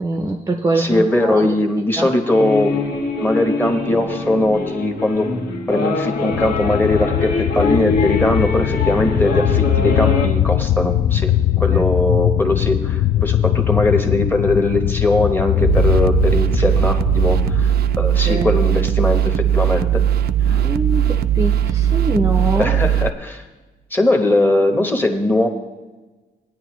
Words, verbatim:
Mh, per Sì, è vero, qualificare i- di solito mh, magari i campi offrono, ti- quando prendi in affitto un campo, magari racchette e palline te li danno, però effettivamente gli affitti dei campi costano, sì, quello, quello sì. Poi soprattutto magari se devi prendere delle lezioni anche per, per iniziare un attimo, eh, sì, quello è un investimento effettivamente. Anche pizzi, no. Se no, il, non so se il nuoto